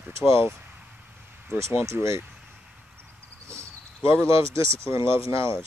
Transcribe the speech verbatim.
chapter twelve, verse one through eight. Whoever loves discipline loves knowledge,